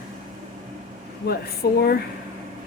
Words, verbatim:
what, four